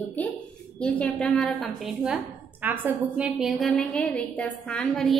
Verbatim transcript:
Okay, ये chapter हमारा complete हुआ। आप सब बुक में फिल कर लेंगे, रिक्त स्थान भरिए।